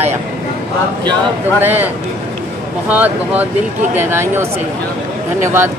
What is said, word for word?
आया क्या और बहुत बहुत दिल की गहराइयों से धन्यवाद